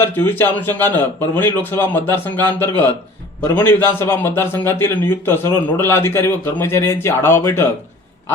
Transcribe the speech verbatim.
चोवीसच्या अनुषंगानं परभणी लोकसभा मतदारसंघांतर्गत परभणी विधानसभा मतदारसंघातील नियुक्त सर्व नोडल अधिकारी व कर्मचारी यांची आढावा बैठक